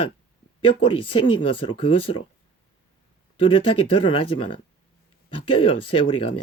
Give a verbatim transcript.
뼈골이 생긴 것으로 그것으로 뚜렷하게 드러나지만은 바뀌어요. 세월이 가면.